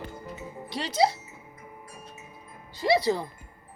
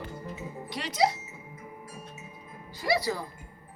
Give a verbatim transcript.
কি হয়েছে? শুয়েছো?